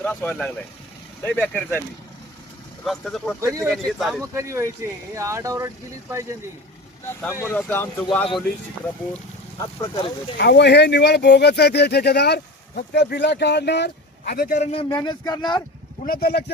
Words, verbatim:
त्रास व्हायला लागलाय, लय बेकारी झाली. रस्त्याचं प्रत्येक ठिकाणी हे चालू कधी व्हायचे, हे आडावरट केलीच पाहिजे. तांबोळ आमचं वाघोली शिक्रापूर हाच प्रकार आहे. अहो हे निवड बोगस आहेत हे ठेकेदार, फक्त बिला काढणार, अधिकाऱ्यांना मॅनेज करणार, पुन्हा तर लक्ष